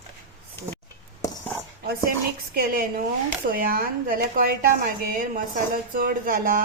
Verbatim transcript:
असे मिक्स केले न्हू सोयान जाल्यार कळटा मागीर मसालो चड जाला